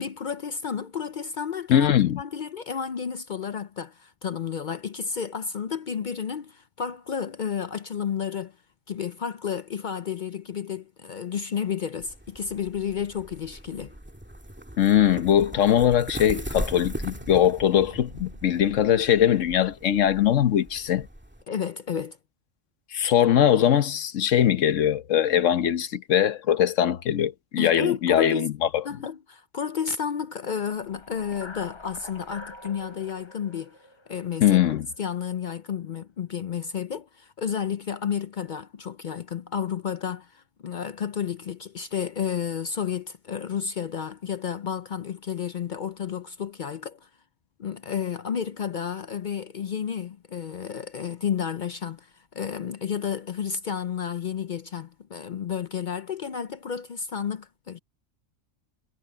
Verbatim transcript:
bir protestanım. Protestanlar genelde Hmm. kendilerini evangelist olarak da tanımlıyorlar. İkisi aslında birbirinin farklı e, açılımları gibi, farklı ifadeleri gibi de e, düşünebiliriz. İkisi birbiriyle çok ilişkili. Hmm, bu tam olarak şey Katoliklik ve Ortodoksluk bildiğim kadarıyla şey değil mi? Dünyadaki en yaygın olan bu ikisi. Evet, evet. Sonra o zaman s- şey mi geliyor? E, Evangelistlik ve Protestanlık geliyor. Yayıl, Evet, protest, yayılma bakımından. protestanlık e, e, da aslında artık dünyada yaygın bir e, mezhep. Hmm, Hristiyanlığın yaygın bir, me- bir mezhebi. Özellikle Amerika'da çok yaygın. Avrupa'da e, Katoliklik, işte e, Sovyet e, Rusya'da ya da Balkan ülkelerinde Ortodoksluk yaygın. e, Amerika'da ve yeni e, e, dindarlaşan e, ya da Hristiyanlığa yeni geçen e, bölgelerde genelde protestanlık